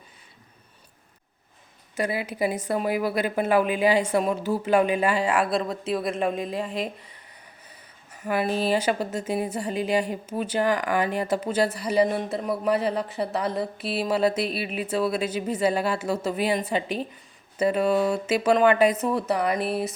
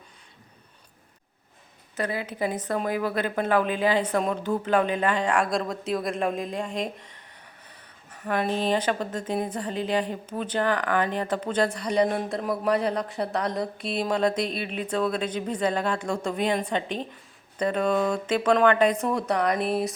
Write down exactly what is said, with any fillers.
तर या ठिकाणी समई वगैरे पण लावलेले आहे, समोर धूप लावलेला आहे, अगरबत्ती वगैरे लावलेली आहे आणि अशा पद्धतीने झालेली आहे पूजा। आणि आता पूजा झाल्यानंतर मग माझ्या लक्षात आलं की मला ते इडलीचं वगैरे जे भिजायला घातलं होतं विहनसाठी तर ते पण वाटायचं होतं आणि